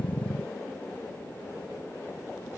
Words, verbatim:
(no speech)